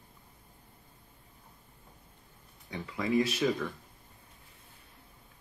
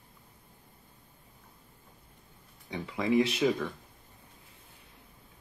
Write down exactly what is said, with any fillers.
and plenty of sugar.